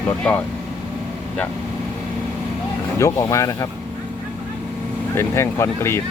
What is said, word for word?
รถก็จะยกออกมานะครับเป็นแท่งคอนกรีต